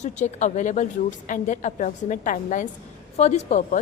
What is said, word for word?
to check available routes and their approximate timelines. For this purpose,